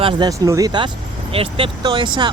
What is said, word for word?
las desnuditas, excepto esa